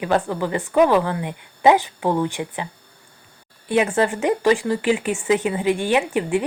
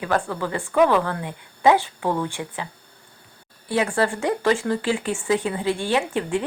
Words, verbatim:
і у вас обов'язково вони теж получаться. Як завжди, точну кількість цих інгредієнтів дивіться